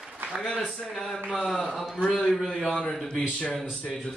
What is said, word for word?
I gotta say, I'm, uh, I'm really, really honored to be sharing the stage with